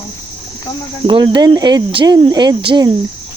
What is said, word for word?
Golden Edgen, Edgen.